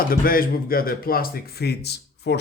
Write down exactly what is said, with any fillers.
At the base we've got a plastic feet